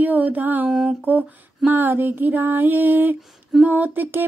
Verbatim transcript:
योद्धाओं को मार गिराए। मौत के